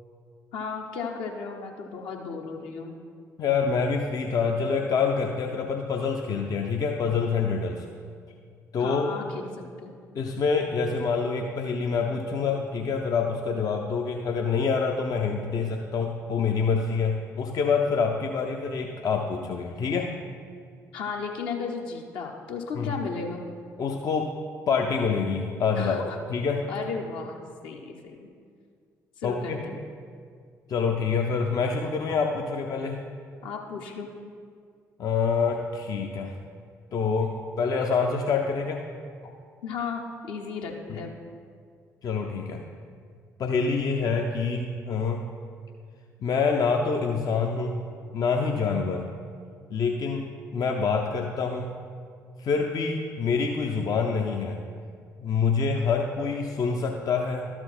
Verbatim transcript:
हाँ, क्या कर रहे हो? मैं तो बहुत बोर हो रही हूँ। यार मैं भी फ्री था। चलो एक काम करते हैं, फिर अपन पजल्स खेलते हैं, ठीक है? Puzzles and riddles. तो हाँ हाँ, खेल सकते हैं। इसमें जैसे मान लो एक पहेली मैं पूछूंगा, ठीक है? फिर आप उसका जवाब दोगे। अगर नहीं आ रहा तो मैं हिंट दे सकता हूँ, वो मेरी मर्जी है। उसके बाद फिर आपकी बारी, फिर एक आप पूछोगे, ठीक है? हाँ, लेकिन अगर जो जीता तो उसको क्या हम्म, मिलेगा? उसको पार्टी मिलेगी आज रात, ठीक है? अरे वाह, सही सही। शुरू ओके, करते हैं। चलो ठीक है। फिर मैं शुरू करूँ या आप पूछोगे पहले? आप पूछ लो। अ, ठीक है। तो पहले आसान से स्टार्ट करें क्या? हाँ, इजी रखते हैं। चलो ठीक है। पहेली ये है कि अ, मैं ना तो इंसान हूँ ना ही जानवर, लेकिन मैं बात करता हूँ, फिर भी मेरी कोई जुबान नहीं है। मुझे हर कोई सुन सकता है,